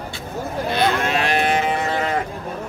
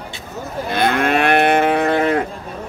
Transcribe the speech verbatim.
(no speech)